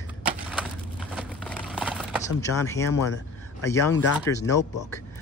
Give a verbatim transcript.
Some John Hamm one, A Young Doctor's Notebook.